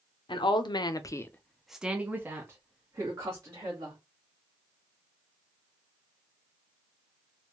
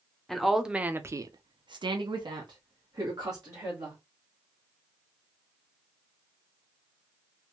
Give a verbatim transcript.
An old man appeared, standing without, who accosted her thus.